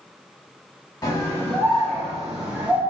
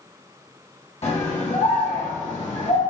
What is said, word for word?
(no speech)